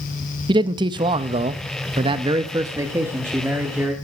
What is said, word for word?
She didn't teach long, though. For that very first vacation, she married Jerry